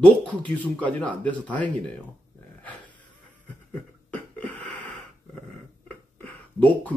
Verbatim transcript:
노크 기준까지는 안 돼서 다행이네요. 노크